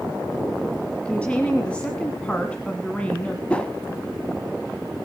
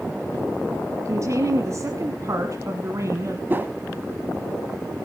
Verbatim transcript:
containing the second part of the reign of